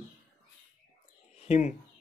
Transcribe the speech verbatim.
him